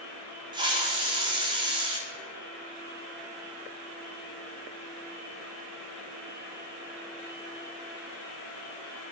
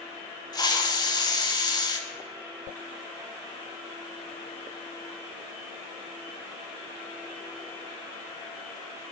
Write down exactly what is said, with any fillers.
(no speech)